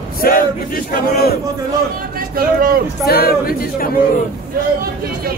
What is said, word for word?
Save British Cameroon! Save British Cameroon! Save British Cameroon!